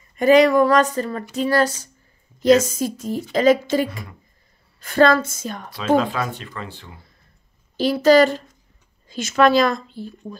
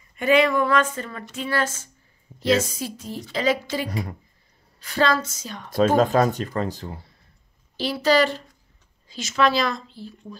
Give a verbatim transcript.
Rainbow Master Martinez, Yes City Electric, Francja. Coś Punkt. Dla Francji w końcu. Inter, Hiszpania i U S A.